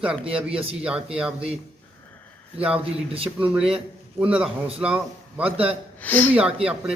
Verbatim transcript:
ਕਰਦੇ ਆ ਵੀ ਅਸੀਂ ਜਾ ਕੇ ਆਪਦੀ ਪੰਜਾਬ ਦੀ ਲੀਡਰਸ਼ਿਪ ਨੂੰ ਮਿਲੇ, ਉਹਨਾਂ ਦਾ ਹੌਸਲਾ ਵੱਧਦਾ, ਉਹ ਵੀ ਆ ਕੇ ਆਪਣੇ